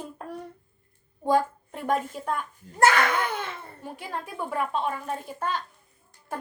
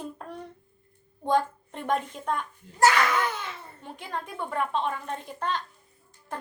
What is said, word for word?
simpen buat pribadi kita, karena mungkin nanti beberapa orang dari kita